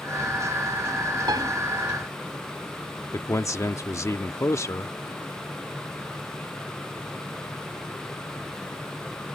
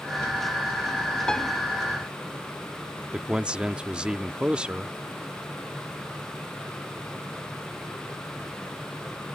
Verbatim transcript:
The coincidence was even closer.